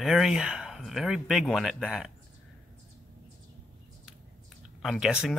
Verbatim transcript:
Very, very big one at that. I'm guessing